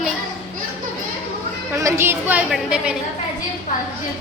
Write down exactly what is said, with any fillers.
ਹੁਣ ਮਨਜੀਤ ਭੂਆ ਵੀ ਬਣਦੇ ਪਏ ਨੇ।